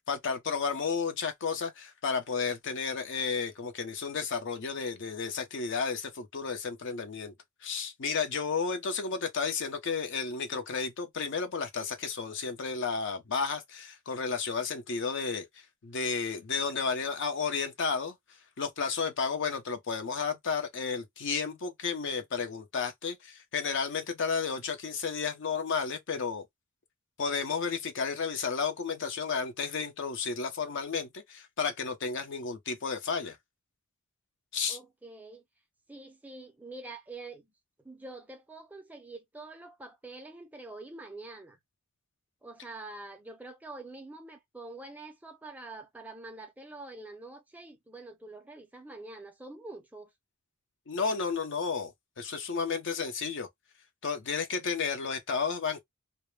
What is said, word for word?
faltar probar muchas cosas para poder tener, eh, como quien dice, un desarrollo de, de, de esa actividad, de ese futuro, de ese emprendimiento. Mira, yo entonces, como te estaba diciendo, que el microcrédito, primero por las tasas que son siempre las bajas con relación al sentido de, de, de donde van a- orientados. Los plazos de pago, bueno, te lo podemos adaptar. El tiempo que me preguntaste generalmente tarda de ocho a quince días normales, pero podemos verificar y revisar la documentación antes de introducirla formalmente para que no tengas ningún tipo de falla. Ok, sí, sí, mira, eh, yo te puedo conseguir todos los papeles entre hoy y mañana. O sea, yo creo que hoy mismo me pongo en eso para, para mandártelo en la noche y bueno, tú lo revisas mañana. Son muchos. No, no, no, no. Eso es sumamente sencillo. To- Tienes que tener los estados bancarios